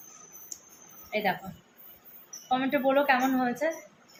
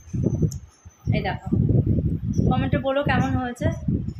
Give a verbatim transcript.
এই দেখো, কমেন্টে বলো কেমন হয়েছে।